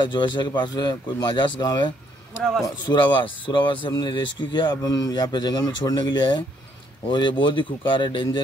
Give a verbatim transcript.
जो है के पास में कोई माजास गांव है, सुरावास सुरावास से हमने रेस्क्यू किया। अब हम यहाँ पे जंगल में छोड़ने के लिए आए और ये बहुत ही खुकार है, डेंजर